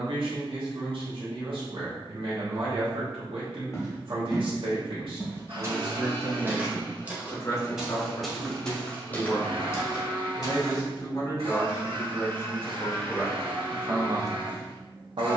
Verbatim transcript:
Establishing his rooms in Geneva Square, he made a mighty effort to waken from these daydreams, and with stern determination, addressed himself resolutely to the working man. He made this two hundred yards in the direction proposed for Randall, and found nothing. However,